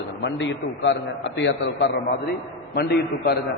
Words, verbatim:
மண்டியிட்டு உட்காருங்க, அத்தியாயத்தில் உட்கார்ற மாதிரி மண்டியிட்டு உட்காருங்க.